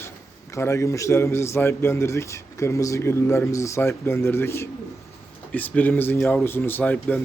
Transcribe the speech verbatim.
Karagümüşlerimizi sahiplendirdik. Kırmızı güllülerimizi sahiplendirdik. İspirimizin yavrusunu sahiplendirdik.